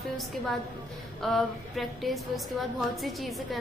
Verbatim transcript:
फिर उसके बाद प्रैक्टिस, फिर उसके बाद बहुत सी चीज़ें